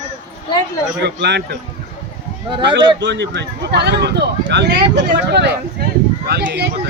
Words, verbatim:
plant दोन